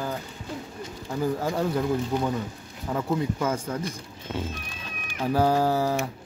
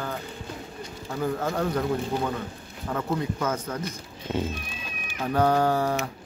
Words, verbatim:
anonzani kwenye bomana ana comic pasta ndizi ana